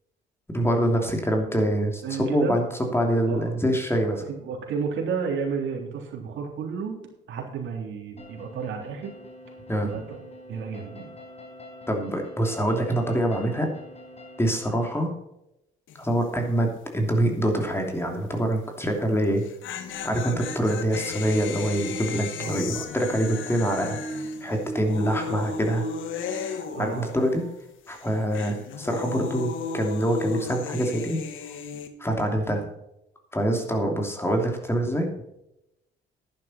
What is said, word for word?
برضه نفس الكلام، فاهم تصبه كده؟ وبعدين تصب عليه اه. زي الشاي مثلا. واكتم- واكتمه كده يعمل يمتص البخار كله لحد ما ي- يبقى طري على الاخر. آه. يبقى يبقى جامد. طب بص هقول لك انا طريقه بعملها، دي الصراحه تعتبر اجمد اندومي دوقته في حياتي. يعني يعتبر انا كنت شايفها اللي هي ايه، عارف انت الطريقه اللي هي الصينيه، اللي هو يجيب لك يحط لك عليه بيضتين على حتتين لحمه كده، عارف انت الطريقه دي. فالصراحه برضو كان اللي هو كان نفسي اعمل حاجه زي دي فاتعلمتها. فيا اسطى بص هقول لك بتتعمل ازاي.